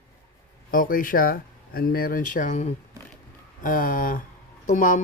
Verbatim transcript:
okay siya, and meron siyang uh, tumama